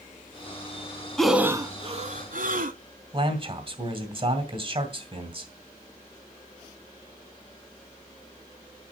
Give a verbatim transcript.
Lamb chops were as exotic as shark's fins.